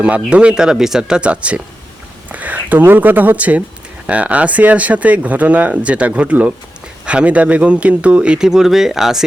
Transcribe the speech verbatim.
মাধ্যমেই তারা বিচারটা চাচ্ছে। তো মূল কথা হচ্ছে আসিয়ার সাথে ঘটনা যেটা ঘটলো, হামিদা বেগম কিন্তু ইতিপূর্বে আসিয়া